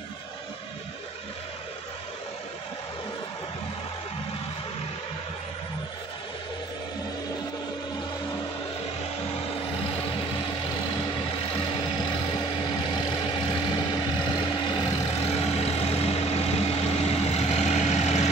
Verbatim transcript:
(no speech)